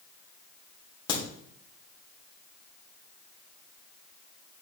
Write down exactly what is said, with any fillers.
(no speech)